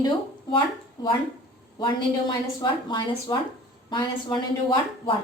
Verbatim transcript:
into one, one, one into minus one, minus one, minus one into one, one.